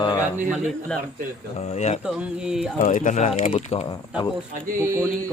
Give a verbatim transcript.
Uh, Maliit lang. Uh, yeah. Ito ang i-abot uh, ito na lang, i-abot ko. Uh, Tapos, kukunin ko.